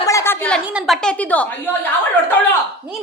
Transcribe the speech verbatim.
ನೀನ್ ನನ್ ಬಟ್ಟೆ ಎತ್ತಿದ್ದು. ಅಯ್ಯೋ ಯಾವ ಹೊಡ್ತಾಳು ನೀನ್